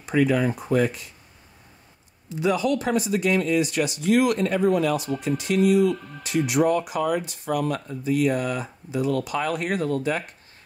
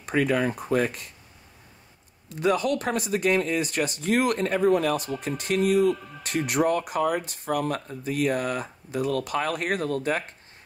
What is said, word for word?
pretty darn quick. The whole premise of the game is just you and everyone else will continue to draw cards from the uh, the little pile here, the little deck,